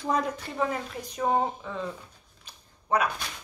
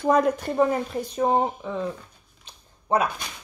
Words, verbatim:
toile, très bonne impression. Euh, voilà.